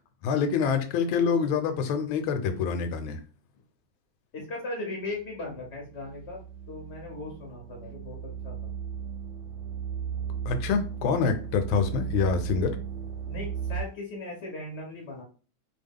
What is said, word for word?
हाँ, लेकिन आजकल के लोग ज्यादा पसंद नहीं करते पुराने गाने। इसका शायद रीमेक भी बन रखा है इस गाने का, तो मैंने वो सुना था भाई, बहुत अच्छा था। अच्छा, कौन एक्टर था उसमें या सिंगर? नहीं, शायद किसी ने ऐसे रैंडमली बना